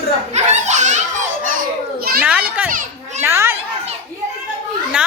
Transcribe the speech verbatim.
நாலு நாலு